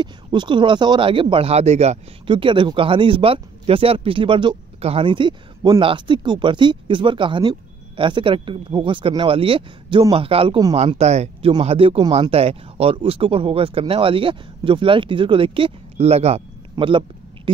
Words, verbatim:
उसको थोड़ा सा और आगे बढ़ा देगा। क्योंकि यार देखो कहानी इस बार, जैसे यार पिछली बार जो कहानी थी वो नास्तिक के ऊपर थी, इस बार कहानी ऐसे कैरेक्टर पर फोकस करने वाली है जो महाकाल को मानता है, जो महादेव को मानता है, और उसके ऊपर फोकस करने वाली है जो फिलहाल टीजर को देख के लगा। मतलब